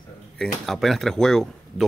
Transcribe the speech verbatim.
en apenas tres juegos, dos